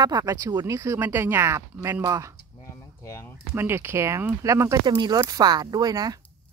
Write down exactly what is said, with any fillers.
ถ้าผักกระฉูดนี่คือมันจะหยาบแมนบอมันแข็งมันจะแข็งแล้วมันก็จะมีรสฝาดด้วยนะ